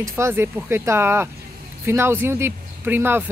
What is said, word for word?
fazer porque tá finalzinho de primavera.